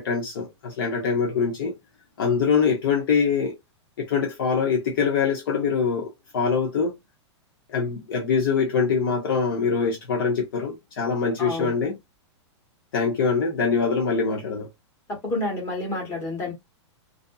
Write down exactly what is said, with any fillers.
Trends అసలు entertainment గురించి. అందులోను ఎటువంటి ఎటువంటిది ఫాలో ఎథికల్ వాల్యూస్ కూడా మీరు ఫాలో అవుతూ అబ్ అబ్యూసివ్ ఇటువంటివి మాత్రం మీరు ఇష్టపడరని చెప్పారు. చాలా మంచి విషయం అవును. అండి. థాంక్ యూ అండి. ధన్యవాదాలు. మళ్ళీ మాట్లాడదాం. తప్పకుండా అండి. మళ్ళీ మాట్లాడదాం. ధన్